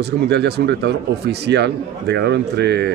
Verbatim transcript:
El Consejo Mundial ya es un retador oficial de ganador entre